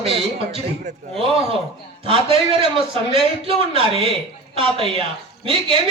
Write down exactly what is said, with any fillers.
మంచిది. ఓహో తాతయ్య గారు ఏమో సమయ ఇంట్లో ఉన్నారే. తాతయ్య మీకేమి